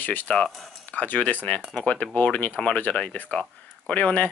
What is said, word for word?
取した果汁ですね、もうこうやってボウルにたまるじゃないですか。これをね